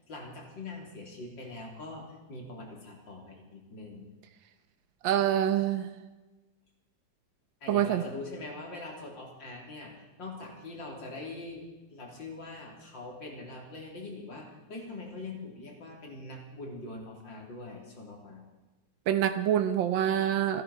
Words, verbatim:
หลังจากที่นางเสียชีวิตไปแล้วก็มีประวัติศาสตร์ต่อไปอีกนิดนึงเอ่อประวัติศาสตร์จะรู้ใช่ไหมว่าเวลาโซนออฟอาร์ตเนี่ยนอกจากที่เราจะได้รับชื่อว่าเขาเป็นนะครับเลยได้ยินอีกว่าเฮ้ยทำไมเขายังถูกเรียกว่าเป็นนักบุญโยนออฟอาร์ตด้วยโซนออฟอาร์ตเป็นนักบุญเพราะว่า